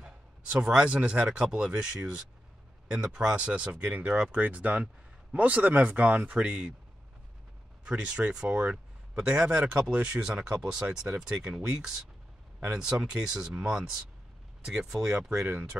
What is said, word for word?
So Verizon has had a couple of issues in the process of getting their upgrades done. Most of them have gone pretty, pretty straightforward, but they have had a couple of issues on a couple of sites that have taken weeks, and in some cases months, to get fully upgraded in terms